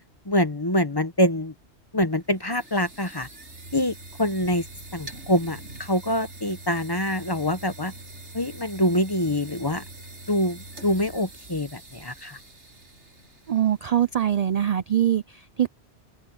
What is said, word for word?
เหมือน เหมือนมันเป็น เหมือนมันเป็นภาพลักษณ์อะค่ะ ที่คนในสังคมอะ เขาก็ตีตราหน้าเราว่าแบบว่า เฮ้ย มันดูไม่ดี หรือว่าดู ดูไม่โอเค แบบเนี้ยอะค่ะ อ๋อ เข้าใจเลยนะคะ ที่ ที่